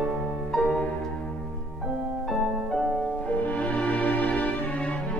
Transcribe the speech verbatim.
(no speech)